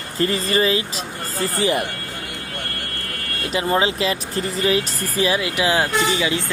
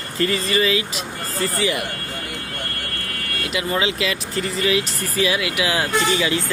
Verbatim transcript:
Three zero eight CCR, এটার model cat three zero eight CCR. এটা three গাড়ি।